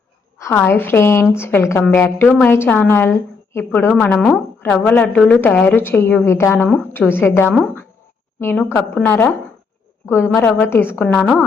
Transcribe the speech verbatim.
Hi friends, welcome back to my channel. ఇప్పుడు మనము రవ్వ లడ్డూలు తయారు చేయు విధానము చూసేద్దాము. నేను కప్పున్నర గోధుమ రవ్వ తీసుకున్నాను.